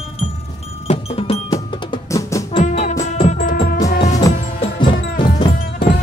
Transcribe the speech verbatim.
(no speech)